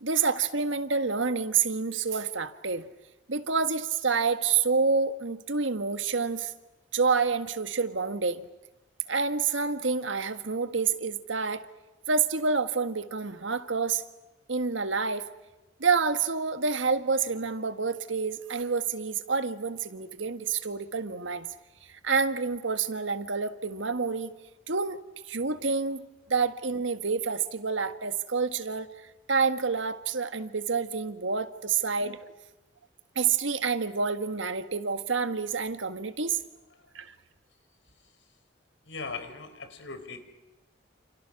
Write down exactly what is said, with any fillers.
This experimental learning seems so effective because it's tied so mm, to emotions, joy, and social bonding. And something I have noticed is that festival often become markers in the life. They also they help us remember birthdays, anniversaries, or even significant historical moments, anchoring personal and collective memory. Don't you think that in a way festival act as cultural time collapse and preserving both the side history and evolving narrative of families and communities? Yeah, you know, absolutely.